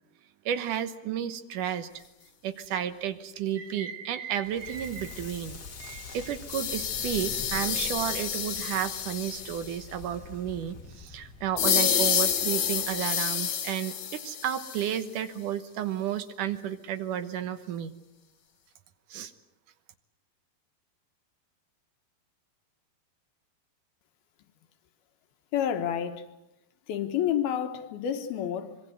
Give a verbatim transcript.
It has me stressed, excited, sleepy, and everything in between. If it could speak, I'm sure it would have funny stories about me, uh, or like oversleeping alarms, and it's a place that holds the most unfiltered version of me. You're right. Thinking about this more,